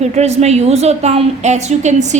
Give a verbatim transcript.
Computers में use होता हूँ. As you can see